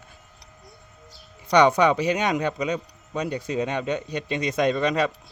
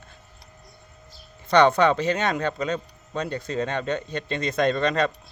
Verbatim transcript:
ฝ่าวฝ่าวไปเฮ็ดงานครับก็เลยวันอยากซื้อนะครับเดี๋ยวเฮ็ดจังสีใส่ไปก่อนครับ